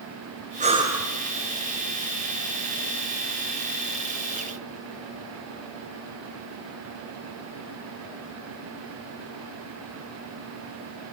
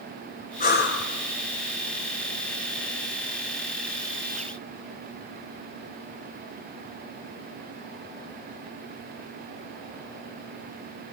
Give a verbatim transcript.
(no speech)